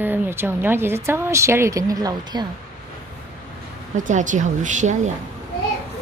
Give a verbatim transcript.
người chồng nói gì đó xé liều cho nên lâu thế à, bây giờ chỉ hầu xé liền.